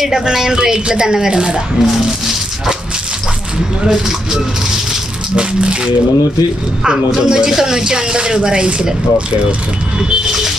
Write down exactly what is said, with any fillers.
Double nine റേറ്റിൽ തന്നെ വരുന്നതാ. മുന്നൂറ്റി തൊണ്ണൂറ്റി ഒൻപത് രൂപ റേഞ്ചില്.